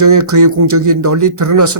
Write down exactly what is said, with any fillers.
정의 그의 공적이 널리 드러나서